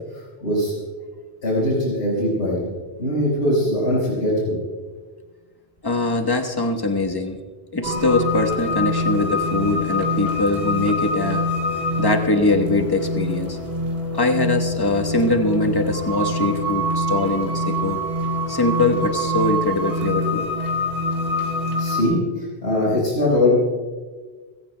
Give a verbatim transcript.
was evident in every bite. You know, it was unforgettable. Uh, that sounds amazing. It's those personal connection with the food and the people who make it uh, that really elevate the experience. I had a s- uh, similar moment at a small street food stall in Mexico. Simple but so incredible flavorful. See, uh, it's not all.